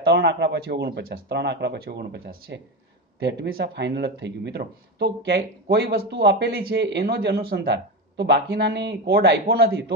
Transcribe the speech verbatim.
ત્રણ આંકડા પછી ઓગણપચાસ, ત્રણ આંકડા પછી ઓગણપચાસ છે. ધેટ મીન્સ આ ફાઇનલ જ થઈ ગયું મિત્રો. તો ક્યાંય કોઈ વસ્તુ આપેલી છે એનો જ અનુસંધાન, તો બાકીનાની કોડ આપ્યો નથી તો